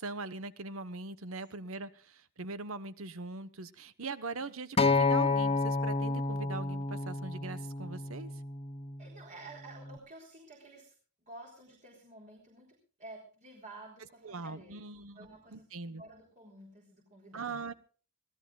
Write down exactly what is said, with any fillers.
satisfação ali naquele momento, né, o primeiro primeiro momento juntos. E agora é o dia de convidar alguém, vocês pretendem convidar alguém para passar ação de graças com vocês? É, não, é a a o que eu sinto é que eles gostam de ter esse momento muito, eh, privado com a família Pessoal, deles. hum, Foi uma coisa, assim, entendo. fora do comum ter sido convidado. Ah.